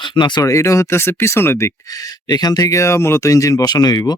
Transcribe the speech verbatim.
না সরি এটা হচ্ছে পিছনের দিক, এখান থেকে মূলত ইঞ্জিন বসানো হইব।